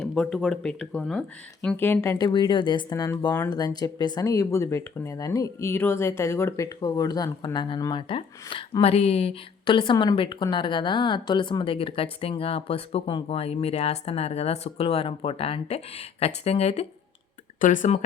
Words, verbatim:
బొట్టు కూడా పెట్టుకోను. ఇంకేంటంటే వీడియో తీస్తున్నాను బాగుండదని చెప్పేసి అని ఈ బూది పెట్టుకునేదాన్ని. ఈరోజు అయితే అది కూడా పెట్టుకోకూడదు అనుకున్నాను అనమాట. మరి తులసమ్మను పెట్టుకున్నారు కదా, తులసమ్మ దగ్గర ఖచ్చితంగా పసుపు కుంకుమ అవి మీరు వేస్తున్నారు కదా శుక్రవారం పూట అంటే ఖచ్చితంగా అయితే తులసమ్మ